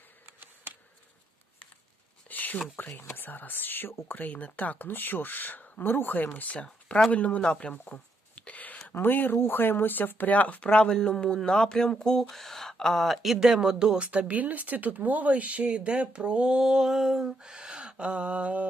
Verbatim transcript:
Що Україна зараз? Що Україна? Так, ну що ж, ми рухаємося в правильному напрямку. Ми рухаємося в, пря... в правильному напрямку, а, ідемо до стабільності. Тут мова ще йде про... А,